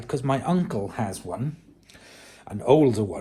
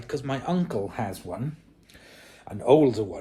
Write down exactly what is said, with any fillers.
because my uncle has one, an older one.